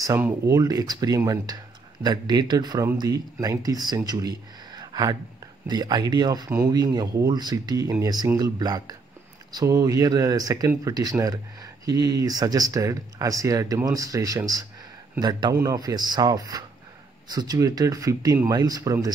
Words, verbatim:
some old experiment that dated from the nineteenth century had the idea of moving a whole city in a single block. So here a second petitioner, he suggested as a demonstrations the town of a Saf situated fifteen miles from the